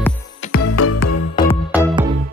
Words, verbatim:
(no speech)